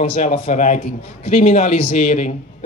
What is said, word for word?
Zelfverrijking, criminalisering.